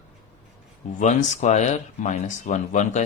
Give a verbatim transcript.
one square minus one, one का